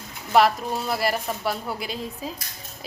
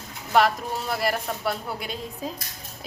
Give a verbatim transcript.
bathroom वगैरह सब बंद हो गए रही से